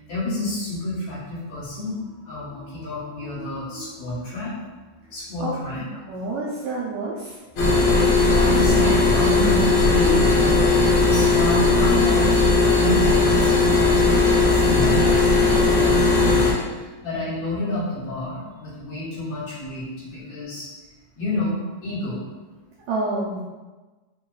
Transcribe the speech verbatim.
There was a super attractive person uh, walking out near the squat rack. Squat Of rack. course there was. I said, "Why are you looking at me?" He smiled kindly, and I suspected he was embarrassed by the thought. But I loaded up the bar with way too much weight because, you know, ego. Oh,